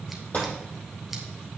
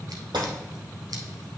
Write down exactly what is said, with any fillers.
(no speech)